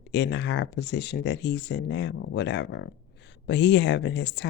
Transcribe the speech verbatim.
in a higher position that he's in now or whatever. But he having his time.